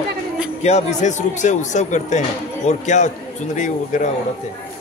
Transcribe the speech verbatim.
क्या विशेष रूप से उत्सव करते हैं और क्या चुनरी वगैरह ओढ़ते हैं?